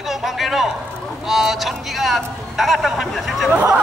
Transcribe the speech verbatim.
그 번개로 어, 전기가 나갔다고 합니다, 실제로.